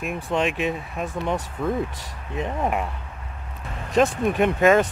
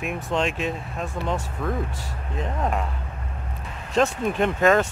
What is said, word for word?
Seems like it has the most fruit. Yeah. Just in comparison